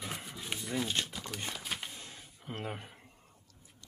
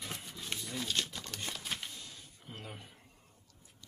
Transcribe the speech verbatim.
Зайничек такой. Да.